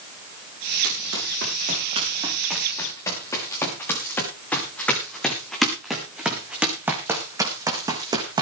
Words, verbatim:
(no speech)